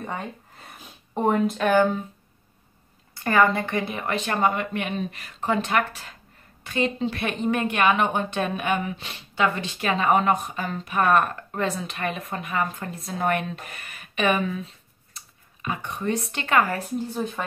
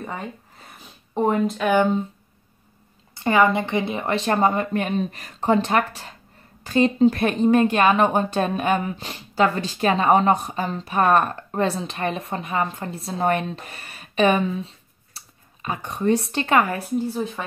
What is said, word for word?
Ei. Und ähm, ja, und dann könnt ihr euch ja mal mit mir in Kontakt treten per E-Mail gerne und dann ähm, da würde ich gerne auch noch ein ähm, paar Resin-Teile von haben, von diesen neuen ähm, Acryosticker heißen die so, ich weiß